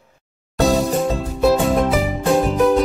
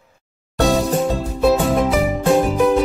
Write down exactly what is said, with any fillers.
(no speech)